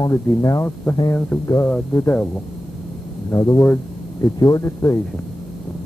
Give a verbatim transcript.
want to denounce the hands of God, the devil. In other words, it's your decision.